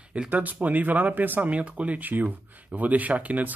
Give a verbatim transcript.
Ele está disponível lá no Pensamento Coletivo. Eu vou deixar aqui na descrição.